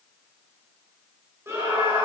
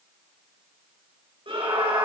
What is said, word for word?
(no speech)